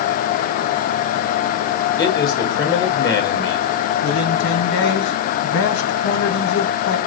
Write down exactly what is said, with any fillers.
It is the primitive man in me. Within ten days, vast quantities of